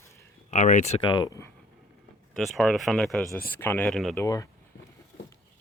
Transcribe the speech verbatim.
I already took out this part of the fender because it's kind of hitting the door.